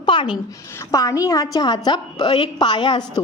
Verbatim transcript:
पाणी पाणी हा चहाचा एक पाया असतो.